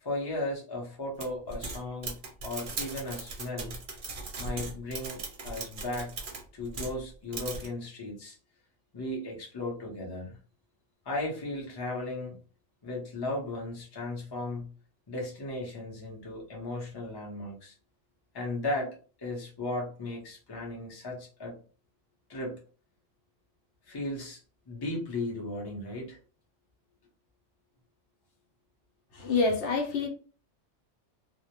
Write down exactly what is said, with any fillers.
For years, a photo, a song, or even a smell might bring us back to those European streets we explored together. I feel traveling with loved ones transform destinations into emotional landmarks, and that is what makes planning such a trip feels deeply rewarding, right? Yes, I feel